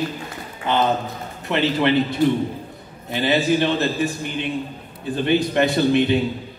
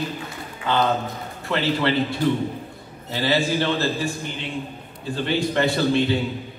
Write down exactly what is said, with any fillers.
uh, twenty twenty-two. And as you know that this meeting is a very special meeting